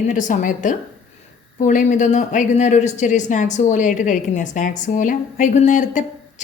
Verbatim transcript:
എന്നൊരു സമയത്ത് പൂളയും ഇതൊന്ന് വൈകുന്നേരം ഒരു ചെറിയ സ്നാക്സ് പോലെ ആയിട്ട് കഴിക്കുന്നതാണ്. സ്നാക്സ് പോലെ വൈകുന്നേരത്തെ